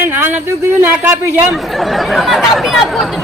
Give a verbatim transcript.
ના નતું કીધું ના કાપી જામ કાપી નાખો.